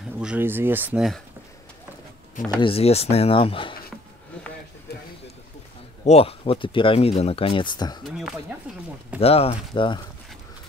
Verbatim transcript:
Уже известные, уже известные нам. О, вот и пирамида, наконец-то. На нее подняться же можно? Да, да.